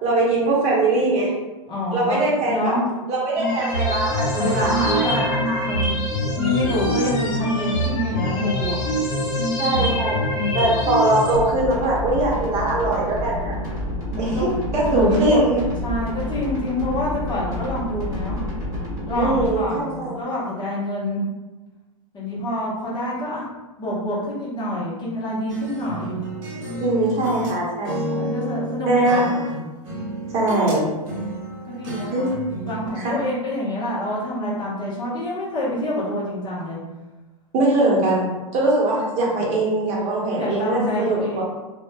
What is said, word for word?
เราไปยิงพวกแฟมิลี่ไงเราไม่ได้แพลนแบบเราไม่ได้แพลนในร้านแต่ในร้านที่หนูก็ยังทำเองใช่ไหมนะบวกใช่ใช่แต่พอเราโตขึ้นแล้วแบบอยากกินร้านอร่อยแล้วกันนะก็สูงขึ้นใช่ก็จริงจริงเพราะว่าแต่ก่อนเราก็ลองดูนะลองดูก่อนระหว่างแต่เงินเดี๋ยวนี้พอพอได้ก็บวกบวกขึ้นอีกหน่อยกินอะไรดีขึ้นหน่อยอืมใช่ค่ะใช่ก็จะสนุกค่ะใช่บางคนเองก็อย่างนี้แหละเราทำอะไรตามใจชอบที่ยังไม่เคยไปเที่ยวกับทัวร์จริงจังเลยไม่เคยเหมือนกันจะรู้สึกว่าอยากไปเองอยากวางแผนเองน่าจะสนุกกว่า